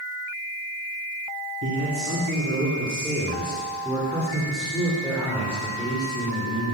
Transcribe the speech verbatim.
He had something the look of sailors, who are accustomed to screw up their eyes to gaze through the